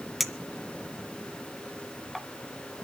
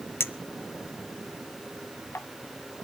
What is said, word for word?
(no speech)